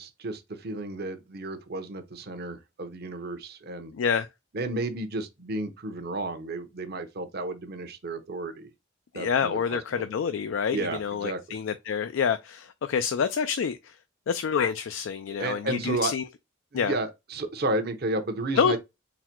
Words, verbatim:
just the feeling that the Earth wasn't at the center of the universe, and Yeah. and maybe just being proven wrong. They they might felt that would diminish their authority. That's Yeah, another or their possibility. credibility, right? You Yeah, know, like, exactly. seeing that they're yeah. Okay, so that's actually that's really interesting, you know, And and you and do so I seem yeah. yeah, so sorry, I didn't mean to cut you off, but the reason No I